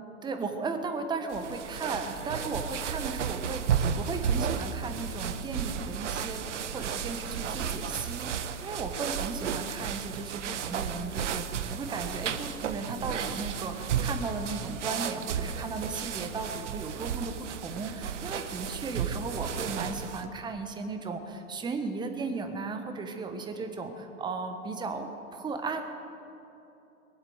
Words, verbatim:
对，我会，哎，但我但是我会看，但是我会看的是我会我会很喜欢看那种电影的一些或者电视剧去解析，因为我会很喜欢看一些就是不同的人，就是我会感觉哎不同人他到底那个看到的那种观点或者是看到的细节到底是有多么的不同。因为的确有时候我会蛮喜欢看一些那种悬疑的电影啊，或者是有一些这种呃比较破案